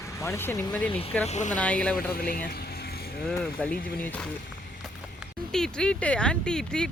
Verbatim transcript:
மனுஷன் நிம்மதியாக நிற்கிற கூட இந்த நாய்களை விடுறது இல்லைங்க. கலீஜ் பண்ணி வச்சுக்கு. Anti treat anti treat